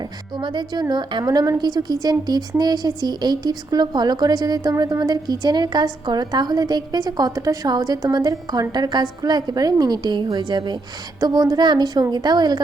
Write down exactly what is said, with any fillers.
তোমাদের জন্য এমন এমন কিছু কিচেন টিপস নিয়ে এসেছি। এই টিপসগুলো ফলো করে যদি তোমরা তোমাদের কিচেনের কাজ করো তাহলে দেখবে যে কতটা সহজে তোমাদের ঘন্টার কাজগুলো একেবারে মিনিটেই হয়ে যাবে। তো বন্ধুরা, আমি সঙ্গীতা, ওয়েলকাম